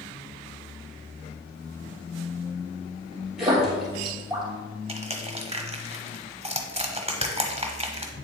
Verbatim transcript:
(no speech)